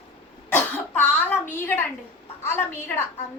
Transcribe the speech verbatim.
పాల మీగడ అండి, పాల మీగడ.